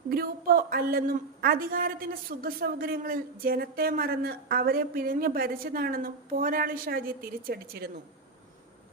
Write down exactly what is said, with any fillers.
ഗ്രൂപ്പോ അല്ലെന്നും അധികാരത്തിന്റെ സുഖസൗകര്യങ്ങളിൽ ജനത്തെ മറന്ന് അവരെ പിഴഞ്ഞു ഭരിച്ചതാണെന്നും പോരാളി ഷാജി തിരിച്ചടിച്ചിരുന്നു.